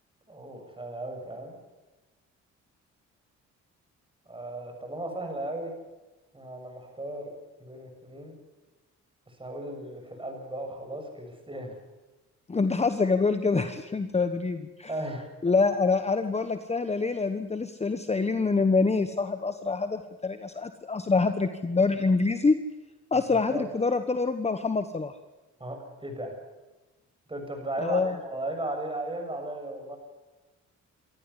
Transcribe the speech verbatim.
اوه سهل أوي فاهم. آه طالما سهل أوي، أنا محتار بين اتنين، بس هقول اللي في القلب بقى وخلاص، كريستيانو. كنت حاسك هتقول كده عشان انت مدريد. آه. لا انا عارف بقول لك سهله ليه، لان انت لسه لسه قايلين ان ماني صاحب اسرع هدف في تاريخ، اسرع هاتريك في الدوري الانجليزي، اسرع هاتريك في دوري ابطال اوروبا محمد صلاح. اه ايه ده؟ انت انت بعيد علينا، بعيد علينا، عيب عليا والله.